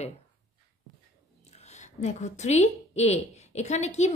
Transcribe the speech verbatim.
দেখো থ্রি এ, এখানে কি